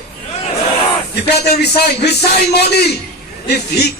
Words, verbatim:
You better resign. Resign, Modi! If he